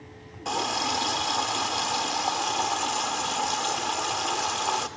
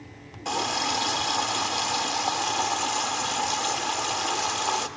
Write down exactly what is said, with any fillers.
(no speech)